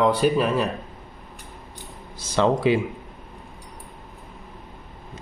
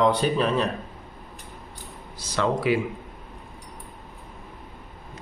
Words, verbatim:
ship nha nha. sáu kim.